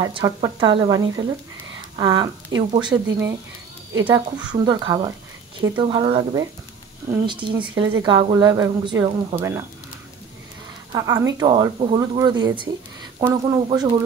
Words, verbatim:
ঝটপট তাহলে বানিয়ে ফেলুন এই উপোসের দিনে। এটা খুব সুন্দর খাবার, খেতেও ভালো লাগবে, মিষ্টি জিনিস খেলে যে গা গোলাপ এরকম কিছু এরকম হবে না। আমি একটু অল্প হলুদ গুঁড়ো দিয়েছি, কোনো কোনো উপোসে হলুদ